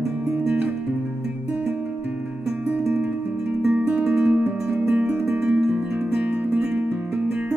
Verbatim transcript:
(no speech)